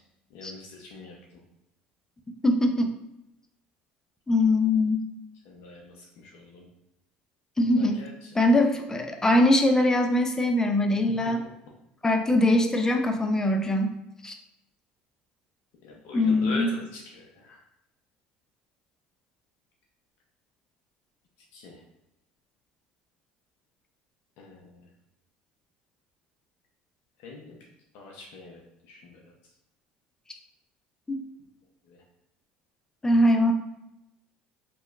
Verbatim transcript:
Ya bir seçim yaktım. Hmm. Seni daha da sıkmış oldum. Ha gerçi. Ben de f- aynı şeyleri yazmayı sevmiyorum. Böyle illa farklı değiştireceğim, kafamı yoracağım. Ya oyunun da öyle tadı Hmm. çıkıyor ya. Bitki. Ee, F ile bir ağaç meyve düşün Berat. Ve Ben hayvan